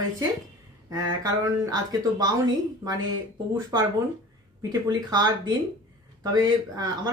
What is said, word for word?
হয়েছে কারণ আজকে তো বাউনি মানে পৌষ পার্বণ, পিঠে পুলি খাওয়ার দিন। তবে আমার